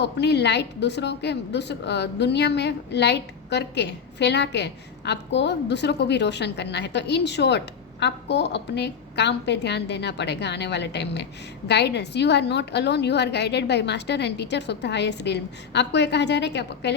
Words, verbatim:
अपनी लाइट दूसरों के दूसरों दुनिया में लाइट करके फैला के आपको दूसरों को भी रोशन करना है। तो इन शॉर्ट आपको अपने काम पे ध्यान देना पड़ेगा आने वाले टाइम में। Guidance, you are not alone, you are guided by master and teachers of the highest realm. आपको ये कहा जा रहा है कि आप